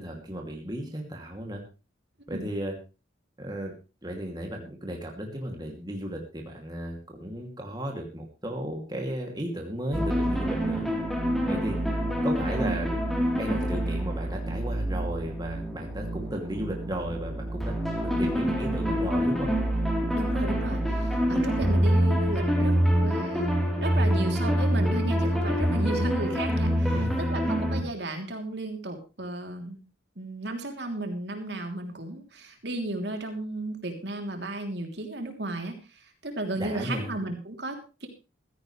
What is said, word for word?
Làm khi mà bị bí sáng tạo á nữa. Vậy Ừm. thì, ờ, ờ, vậy thì nãy bạn cũng đề cập đến cái vấn đề đi du lịch thì bạn, à, cũng có được một số cái ý tưởng mới từ đi du lịch nữa. Vậy thì có phải là đây là sự kiện mà bạn đã trải qua rồi và bạn đã cũng từng đi du lịch rồi và bạn cũng đã từng tìm kiếm được ý tưởng rồi, đúng hông? Đúng rồi, đúng rồi. Ờ, trước đây mình đi du lịch rất và rất là nhiều so với mình thôi nha, chứ không phải rất là nhiều so với người khác nha. Tức Ừm. là có một cái giai đoạn trong liên tục, ờ, ừm, năm sáu năm mình năm nào mình cũng đi nhiều nơi trong Việt Nam và bay nhiều chuyến ra nước ngoài á. Tức là gần như là Đã tháng nào nha. mình cũng có chuyến